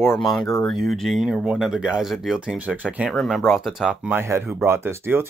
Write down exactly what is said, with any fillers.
Warmonger or Eugene or one of the guys at Deal Team six. I can't remember off the top of my head who brought this deal to